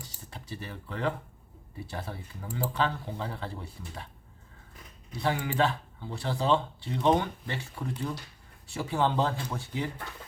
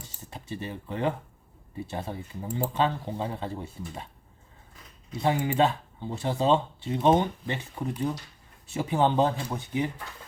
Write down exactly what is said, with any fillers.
탑재되어 있고요. 뒷좌석 이렇게 넉넉한 공간을 가지고 있습니다. 이상입니다. 모셔서 즐거운 맥스크루즈 쇼핑 한번 해보시길